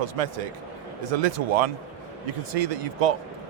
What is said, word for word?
cosmetic is a little one. You can see that you've got